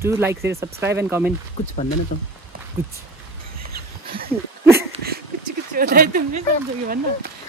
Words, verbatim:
Do like share subscribe and comment. कुछ भन्दैन त कुछ कुछ कुछ होता है तुमले समझोगे भन्नु।